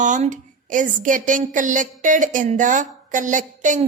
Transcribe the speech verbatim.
formed is getting collected in the collecting